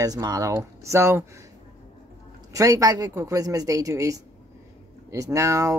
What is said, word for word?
This model. So, Trade Factory for Christmas Day two is is now